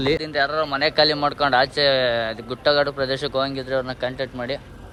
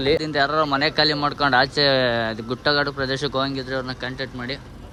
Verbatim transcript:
ಯಾರು ಮನೆ ಖಾಲಿ ಮಾಡ್ಕೊಂಡು ಆಚೆ ಗುಟ್ಟಗಾಡು ಪ್ರದೇಶಕ್ಕೆ ಹೋಗಂಗಿದ್ರೆ ಅವ್ರನ್ನ ಕಾಂಟ್ಯಾಕ್ಟ್ ಮಾಡಿ.